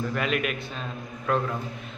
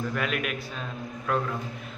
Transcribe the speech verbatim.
validation program.